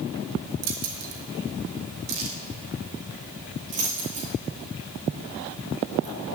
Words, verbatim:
(no speech)